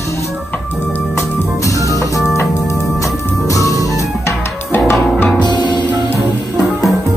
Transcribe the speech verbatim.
(no speech)